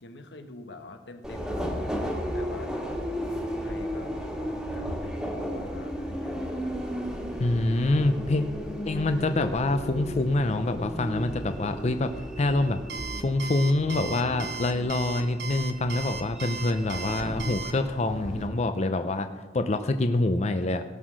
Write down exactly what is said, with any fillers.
ยังไม่เคยดูแบบว่าเต็มๆแต่ว่าอืมเพลงเพลงมันจะแบบว่าฟุ้งๆอะเนาะแบบว่าฟังแล้วมันจะแบบว่าเอ้ยแบบให้อารมณ์แบบฟุ้งๆแบบว่าลอยๆนิดนึงฟังแล้วแบบว่าเพลินๆแบบว่าหูเคลือบทองอย่างที่น้องบอกเลยแบบว่าปลดล็อกสกินหูใหม่เลยอะ